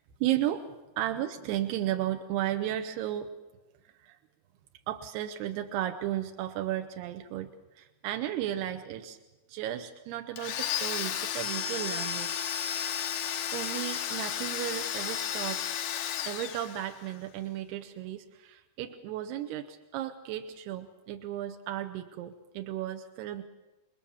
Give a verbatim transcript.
You know, I was thinking about why we are so obsessed with the cartoons of our childhood, and I realize it's just not about the stories, it's a visual language. For me, nothing will ever stop, ever top Batman, the animated series. It wasn't just a kid's show, it was Art Deco, it was film